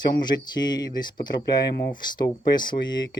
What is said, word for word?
цьому житті десь потрапляємо в стовпи свої,